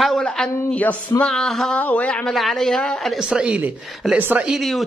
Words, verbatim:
حاول أن يصنعها ويعمل عليها الإسرائيلي الإسرائيلي